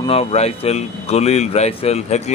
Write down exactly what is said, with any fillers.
Raifle, Gulil Raifle, Hekla